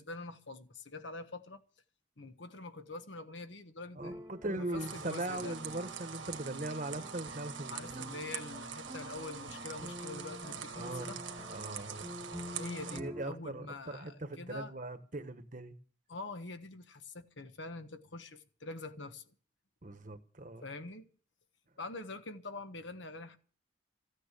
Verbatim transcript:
ده ان انا احفظه، بس جت عليا فتره من كتر ما كنت بسمع الاغنيه دي لدرجه ان كتر التفاعل والممارسه اللي انت بتغنيها مع نفسك بتعرف عارف اللي هي الحته الاول مشكله مشكله دلوقتي مثلا هي دي هي دي اكتر اكتر حته في التراك بقى بتقلب الدنيا. اه هي دي اللي بتحسسك فعلا انت تخش في التراك ذات نفسه. بالظبط اه. فاهمني؟ عندك ذا ويكند طبعا بيغني اغاني